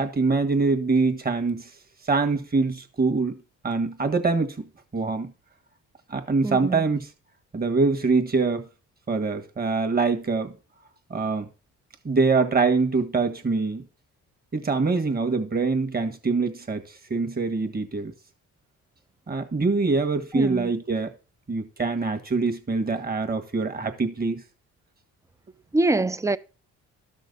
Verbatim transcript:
That imaginary beach and sand feels cool, and other time it's warm, A- and Mhm. sometimes the waves reach uh, further, uh, like uh, uh, they are trying to touch me. It's amazing how the brain can stimulate such sensory details. Uh, do you ever feel Hmm. like uh, you can actually smell the air of your happy place? Yes, like